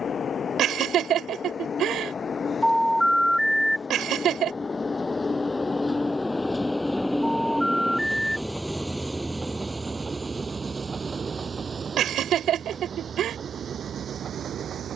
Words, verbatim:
(no speech)